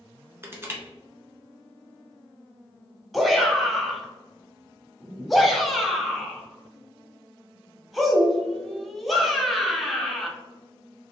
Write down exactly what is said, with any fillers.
Hoo-wah!